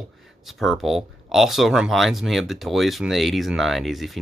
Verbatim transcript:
It's purple. Also reminds me of the toys from the eighties and nineties, if you